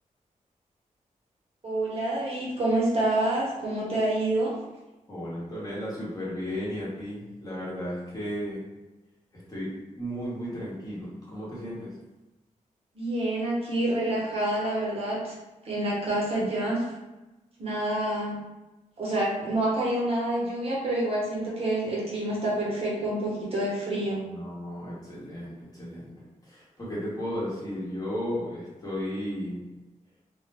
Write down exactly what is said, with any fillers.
Hola David, ¿cómo estás? ¿Cómo te ha ido? Hola Antonella, súper bien. ¿Y a ti? La verdad es que estoy muy, muy tranquilo. ¿Cómo te sientes? Bien, aquí relajada, la verdad, en la casa ya. Nada, o sea, no ha caído nada de lluvia, pero igual siento que el, el clima está perfecto, un poquito de frío. No, excelente, excelente. Pues, ¿qué te puedo decir? Yo estoy